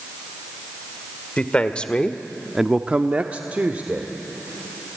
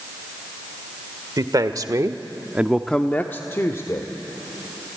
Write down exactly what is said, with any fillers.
He thanks me and will come next Tuesday.